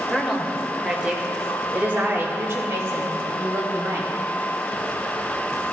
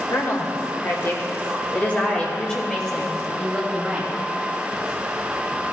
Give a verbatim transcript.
Colonel, cried Dick, it is I, Richard Mason, you love me, Mike.